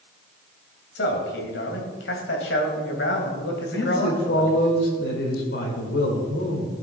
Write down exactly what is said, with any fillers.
So, Katie, darling, cast that shadow from your brow and look as it Hence grow it on. follows that it is by the will of whom